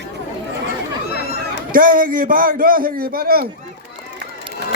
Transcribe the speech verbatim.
cái gì ba đó gì ba đó